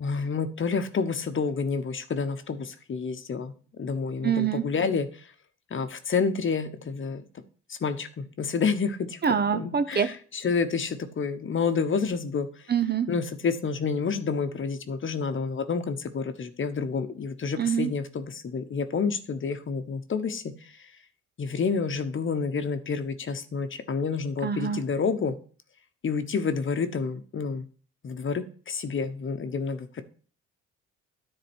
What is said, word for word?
Ой, мы то ли автобуса долго не было, еще когда на автобусах я ездила домой. Мы там Мгм. погуляли, а, в центре, это да, там с мальчиком на свидание ходила, А, помню. окей. Еще это еще такой молодой возраст был. Мгм. Ну и, соответственно, он же меня не может домой проводить, ему тоже надо. Он в одном конце города живет, я в другом. И вот уже Мгм. последние автобусы были. И я помню, что я доехала на этом автобусе, и время уже было, наверно, первый час ночи, а мне нужно было перейти Ага. дорогу и уйти во дворы там, ну, в дворы к себе, в где многоквар